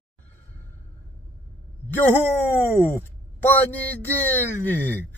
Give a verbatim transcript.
Юху! Понедельник!